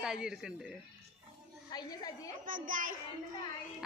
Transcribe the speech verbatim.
സജി എടുക്കുന്നുണ്ട്.